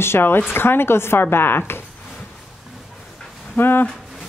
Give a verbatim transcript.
show. It kind of goes far back. Well,